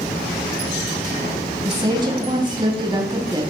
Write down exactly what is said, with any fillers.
The sage at once lifted up the pit